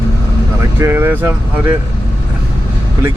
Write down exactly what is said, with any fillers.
correct ഏകദേശം അവർ